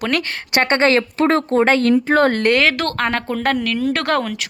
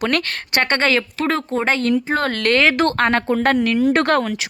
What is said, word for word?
పప్పుని చక్కగా ఎప్పుడూ కూడా ఇంట్లో లేదు అనకుండా నిండుగా ఉంచుకో